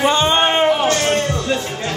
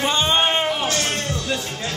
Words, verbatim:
Whoa! Listen,